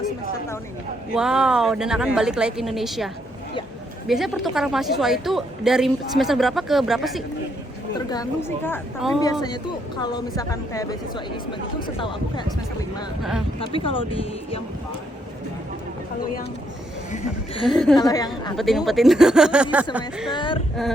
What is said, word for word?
semester tahun ini. Wow, dan akan balik lagi ke Indonesia. Ya. Biasanya pertukaran mahasiswa itu dari semester berapa ke berapa sih? Tergantung sih Kak, tapi oh. biasanya tuh kalau misalkan kayak beasiswa Inismet itu setahu aku kayak semester lima. Uh-uh. Tapi kalau di yang kalau yang kalau yang umpetin umpetin di semester